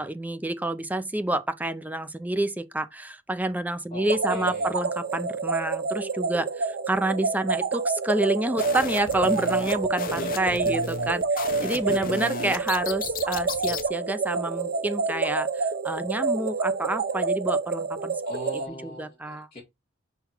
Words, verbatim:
ini. Jadi kalau bisa sih bawa pakaian renang sendiri sih, Kak. Pakaian renang sendiri sama Oke. perlengkapan renang. Terus juga karena di sana itu sekelilingnya hutan ya, kolam renangnya bukan pantai gitu kan. Jadi benar-benar kayak harus, eee, siap siaga sama mungkin kayak, eee, nyamuk atau apa, jadi bawa perlengkapan seperti itu Oh, juga, Kak. oke.